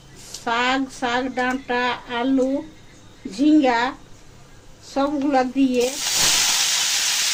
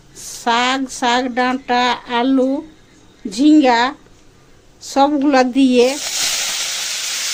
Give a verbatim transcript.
শাক শাক ডাঁটা আলু ঝিঙ্গা সবগুলো দিয়ে